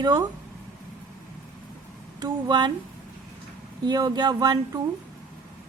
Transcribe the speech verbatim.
zero to one, ये हो गया वन टू,